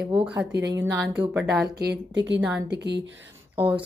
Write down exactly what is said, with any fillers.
वो खाती रही हूँ नान के ऊपर डाल के, टिक्की नान टिक्की। और